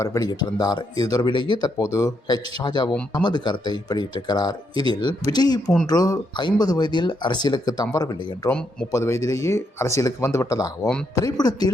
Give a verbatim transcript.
அவர் வெளியிட்டிருந்தார். இது தொடர்பிலேயே தற்போது ஹெச் ராஜாவும் தமது கருத்தை வெளியிட்டிருக்கிறார். இதில் விஜய் போன்று ஐம்பது வயதில் அரசியலுக்கு தாம் வரவில்லை என்றும் முப்பது வயதிலேயே அரசியலுக்கு வந்துவிட்டதாகவும் திரைப்படத்தில்